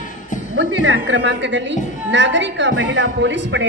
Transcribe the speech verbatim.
ಮುಂದಿನ ಕ್ರಮಾಂಕದಲ್ಲಿ ನಾಗರಿಕ ಮಹಿಳಾ ಪೊಲೀಸ್ ಪಡೆ